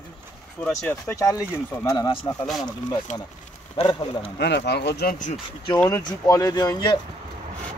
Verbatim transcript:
so'rashyapti, kalligi misol mana mana shunaqalar mana dumbasi mana. Bir xillar mana. Mana Farhodjon jup, ikkovini jup oladiganiga